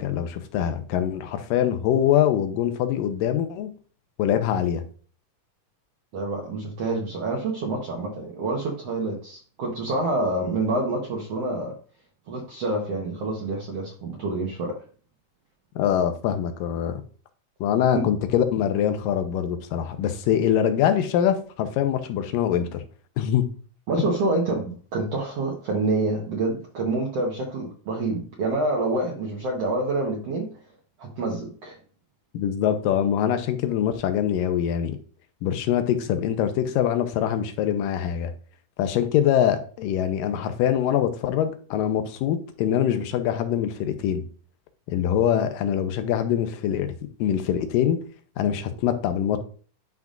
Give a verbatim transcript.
كان لو شفتها كان حرفيا هو والجون فاضي قدامه ولعبها عالية. لا بقى ما شفتهاش بصراحة، أنا ما شفتش الماتش عامة يعني، ولا شفت هايلايتس. كنت بصراحة من بعد ماتش برشلونة فقدت الشغف يعني، خلاص اللي يحصل يحصل في البطولة دي مش فارقة. اه فاهمك آه. ما انا مم. كنت كده اما الريال خرج برضو بصراحة، بس اللي رجع لي الشغف حرفيا ماتش برشلونة وانتر. ماتش برشلونة أنت كان تحفة فنية بجد، كان ممتع بشكل رهيب يعني. أنا لو واحد مش بشجع ولا فرقة من الاتنين هتمزج. بالظبط اه، ما انا عشان كده الماتش عجبني قوي يعني. برشلونة تكسب انتر تكسب انا بصراحة مش فارق معايا حاجة. فعشان كده يعني انا حرفيا وانا بتفرج انا مبسوط ان انا مش بشجع حد من الفرقتين. اللي هو انا لو بشجع حد من الفرق من الفرقتين انا مش هتمتع بالماتش.